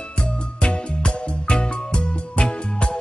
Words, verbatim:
(no speech)